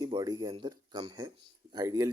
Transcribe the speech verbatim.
Body के अंदर कम है। आइडियल